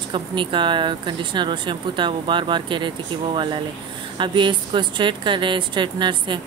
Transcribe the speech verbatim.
Company का conditioner और shampoo था, वो बार बार कह रहे थे कि वो वाला ले। अब ये इसको स्ट्रेट कर रहे हैं स्ट्रेटनर से।